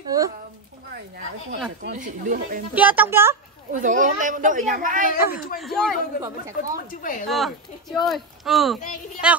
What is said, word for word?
Ừ. Không ai ở nhà, không phải con chị đưa hộ em. Kia trong kia. Ôi giời ơi, hôm nay đợi nhà mãi, em phải chúc anh vui thôi, còn vẫn chưa về rồi. Chị ơi. Ừ.